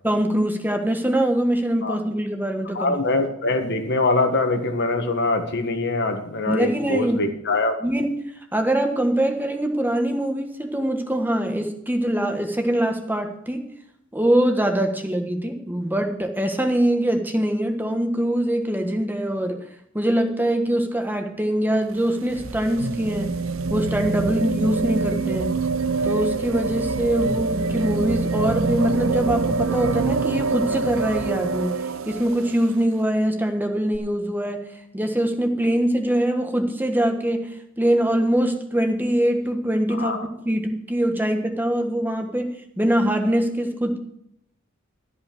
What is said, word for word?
Tom cruise के आपने सुना होगा मिशन हाँ इम्पॉसिबल के बारे में तो हाँ, कभी। मैं मैं देखने वाला था लेकिन मैंने सुना अच्छी नहीं है। आज मेरा नहीं एक दोस्त नहीं, देख के आया। मीन अगर आप कंपेयर करेंगे पुरानी मूवीज से तो मुझको हाँ इसकी जो ला, सेकंड लास्ट पार्ट थी वो ज़्यादा अच्छी लगी थी। बट ऐसा नहीं है कि अच्छी नहीं है, टॉम क्रूज एक लेजेंड है और मुझे लगता है कि उसका एक्टिंग या जो उसने स्टंट्स किए हैं वो स्टंट डबल यूज़ नहीं करते हैं, तो उसकी वजह से वो की मूवीज़ और भी मतलब जब आपको पता होता है ना कि ये खुद से कर रहा है ये आदमी, इसमें कुछ यूज़ नहीं हुआ है या स्टंट डबल नहीं यूज़ हुआ है। जैसे उसने प्लेन से जो है वो खुद से जाके plane almost twenty eight to twenty thousand हाँ फीट की ऊंचाई पे था और वो वहाँ पे बिना हार्नेस के खुद